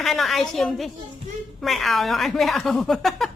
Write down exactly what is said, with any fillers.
ให้น้องไอชิมสิไม่เอาน้องไอไม่เอา